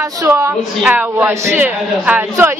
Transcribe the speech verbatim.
他说，呃，我是呃做